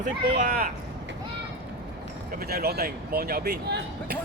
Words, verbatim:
識波啊！咁咪就係攞定望右邊。